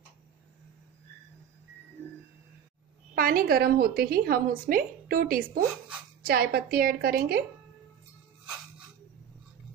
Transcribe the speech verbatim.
पानी गर्म होते ही हम उसमें टू टीस्पून चाय पत्ती ऐड करेंगे।